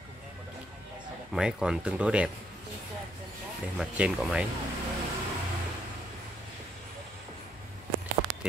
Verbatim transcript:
Máy còn tương đối đẹp. Đây mặt trên của máy.